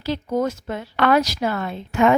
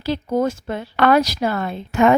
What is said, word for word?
के कोस पर आंच न आए था